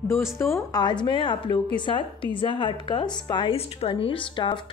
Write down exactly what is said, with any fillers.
दोस्तों आज मैं आप लोगों के साथ पिज़्ज़ा हट का स्पाइस्ड पनीर स्टफ्ड